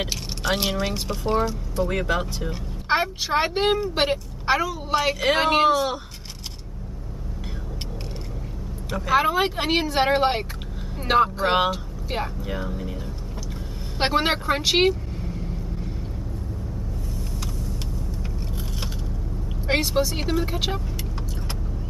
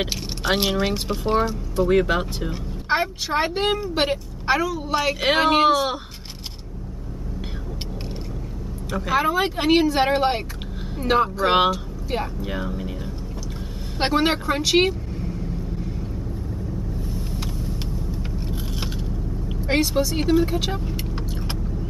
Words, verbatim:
onion rings before, but we about to. I've tried them, but it, I don't like Ew. onions. Okay. I don't like onions that are like not raw. Cooked. Yeah. Yeah, me neither. Like when they're crunchy. Are you supposed to eat them with ketchup?